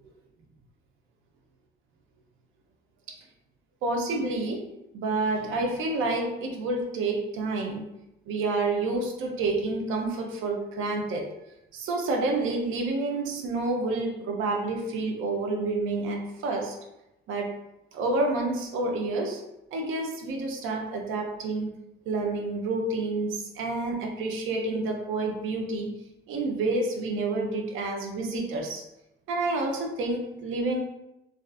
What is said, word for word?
Possibly, but I feel like it will take time. We are used to taking comfort for granted. So, suddenly, living in snow will probably feel overwhelming at first. But over months or years, I guess we do start adapting, learning routines, and appreciating the quiet beauty in ways we never did as visitors. And I also think living